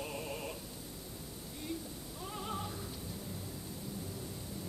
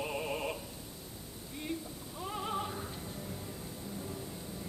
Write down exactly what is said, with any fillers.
Gib